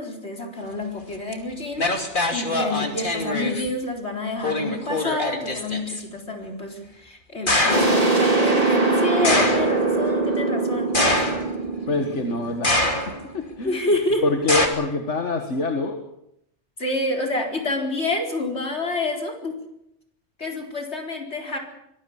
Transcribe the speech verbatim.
Ustedes sacaron la copia de New Jeans. Metal spatula on tin roof, las van a dejar holding recorder at a distance. Necesitas también, pues, el... Sí, tienes razón, tienes razón. Pues que no, ¿verdad? ¿Por qué, ¿Por qué tan así, aló? Sí, o sea, y también sumado a eso, que supuestamente